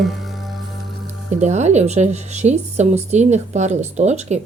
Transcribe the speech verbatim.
В ідеалі вже шість самостійних пар листочків